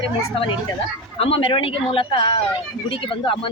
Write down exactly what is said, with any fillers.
ಮೂರು ಸಾವಿರ ನಡೀತದ. ಅಮ್ಮ ಮೆರವಣಿಗೆ ಮೂಲಕ ಗುಡಿಗೆ ಬಂದು ಅಮ್ಮನ